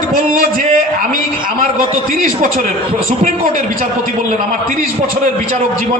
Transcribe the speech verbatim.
বললো যে আমি আমার গত তিরিশ বছরের সুপ্রিম কোর্টের বিচারপতি বললেন আমার তিরিশ বছরের বিচারক জীবন